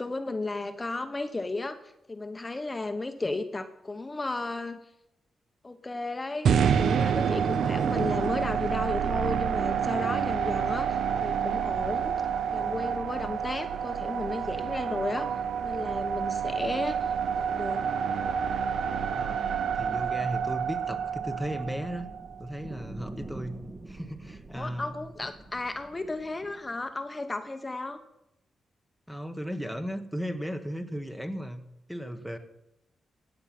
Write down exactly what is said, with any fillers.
Chung với mình là có mấy chị á, thì mình thấy là mấy chị tập cũng uh, ok đấy. Mấy chị cũng bảo mình là mới đầu thì đau vậy thôi, nhưng mà sau đó dần dần á thì cũng ổn, làm quen với động tác, cơ thể mình nó giãn ra rồi á, nên là mình sẽ tập được. Thì yoga thì tôi biết tập cái tư thế em bé đó, tôi thấy là hợp với tôi. Ủa, à, ông cũng tập à? Ông biết tư thế đó hả? Ông hay tập hay sao? không, tôi nói giỡn á, tôi thấy em bé là tôi thấy thư giãn mà, ý là về